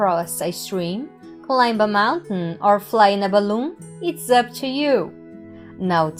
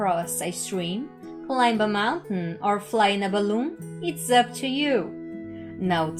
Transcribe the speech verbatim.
cross a stream, climb a mountain, or fly in a balloon, it's up to you. Now